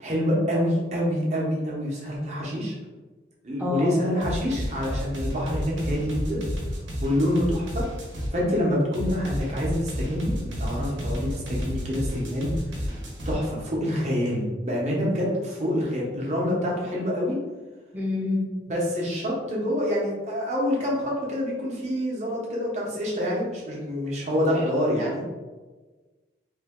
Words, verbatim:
حلو أوي، أوي، أوي، أوي في سهل حشيش. ل وليه آه. سهل حشيش؟ علشان البحر هناك هادي جدًا ولونه تحفة، فأنتِ لمّا بتكوني رايحة هناك عايزة تستجمي، تعرفي تقعدي تستجمي كده استجمام تحفة فوق الخيال، بأمانة بجد فوق الخيال، الرملة بتاعته حلوة أوي. إمم. بس الشط جوّه يعني أ أول كام خطوة كده بيكون في زلط كده وبتاع، بس قشطة يعني مش مش مش هو ده الحوار يعني.